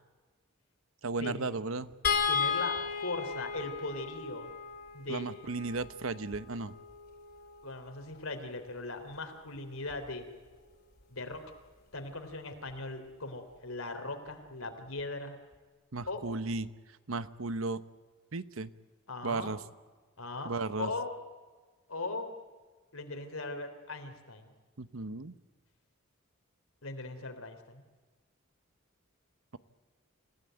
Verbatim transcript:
Está buenardado, ¿verdad? Tener la fuerza, el poderío de... La masculinidad frágil, ah no. Bueno, no sé si frágil, pero la masculinidad de, de Rock, también conocido en español como la roca, la piedra. Masculí, o... masculo, ¿viste? Ah, barras, ah, barras. O, o la inteligencia de Albert Einstein. Uh-huh. La inteligencia de Albert Einstein.